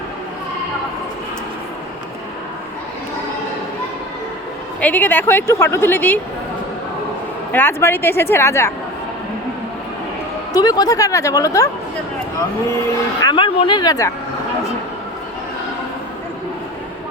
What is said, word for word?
এইদিকে দেখো, একটু ফটো তুলে দিই। রাজবাড়িতে এসেছে রাজা। তুমি কোথাকার রাজা বলো তো? আমার মনের রাজা।